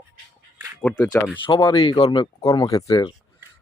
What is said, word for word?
করতে চান সবারই কর্মে কর্মক্ষেত্রের